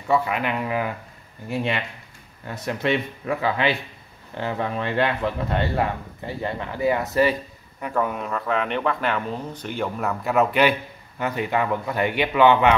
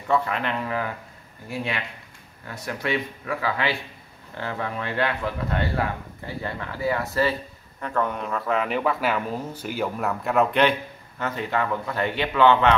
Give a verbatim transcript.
có khả năng uh, nghe nhạc, uh, xem phim rất là hay, uh, và ngoài ra vẫn có thể làm cái giải mã đê a xê. uh, còn hoặc là nếu bác nào muốn sử dụng làm karaoke uh, thì ta vẫn có thể ghép loa vào.